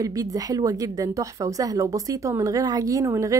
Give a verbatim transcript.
البيتزا حلوه جدا، تحفه وسهله وبسيطه ومن غير عجين ومن غير